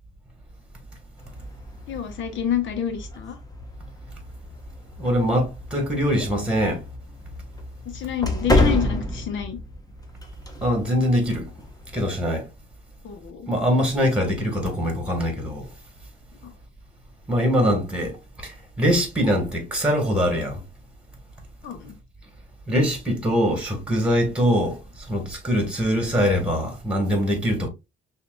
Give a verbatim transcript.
りょうは最近なんか料理した？俺全く料理しません。しないの？できないんじゃなくてしない？あ、全然できるけどしない。まああんましないからできるかどうかもよくわかんないけど、まあ今なんてレシピなんて腐るほどあるやん。レシピと食材とその作るツールさえあれば何でもできると